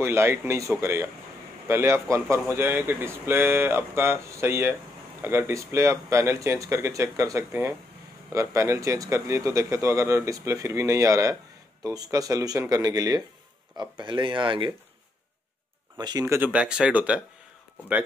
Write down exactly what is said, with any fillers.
कोई लाइट नहीं शो करेगा। पहले आप कंफर्म हो जाएं कि डिस्प्ले आपका सही है। अगर डिस्प्ले आप पैनल चेंज करके चेक कर सकते हैं। अगर पैनल चेंज कर लिए तो देखें तो अगर डिस्प्ले फिर भी नहीं आ रहा है तो उसका सलूशन करने के लिए आप पहले यहाँ आएंगे, मशीन का जो बैक साइड होता है वो बैक